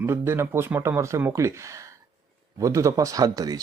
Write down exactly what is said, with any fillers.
મૃતદેહને પોસ્ટમોર્ટમ અર્થે મોકલી વધુ તપાસ હાથ ધરી છે।